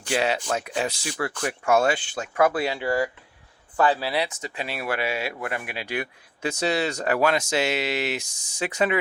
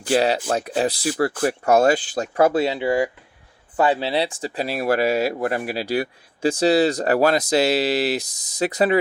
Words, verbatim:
get like a super quick polish, like probably under five minutes, depending what I what I'm gonna do. This is, I want to say six hundred